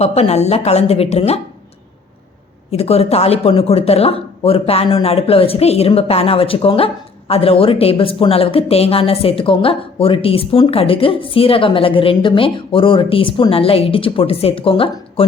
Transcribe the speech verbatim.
அப்பப்போ நல்லா கலந்து விட்டுருங்க. இதுக்கு ஒரு தாளிப்பு ஒன்று கொடுத்துடலாம். ஒரு பேன் ஒன்று அடுப்பில் வச்சுக்க, இரும்பு பேனாக வச்சுக்கோங்க. அதில் ஒரு டேபிள் ஸ்பூன் அளவுக்கு தேங்காய் எண்ணெய் சேர்த்துக்கோங்க. ஒரு டீஸ்பூன் கடுகு, சீரக மிளகு ரெண்டுமே ஒரு ஒரு டீஸ்பூன் நல்லா இடித்து போட்டு சேர்த்துக்கோங்க.